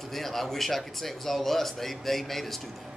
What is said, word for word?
To them, I wish I could say it was all us. They they made us do that.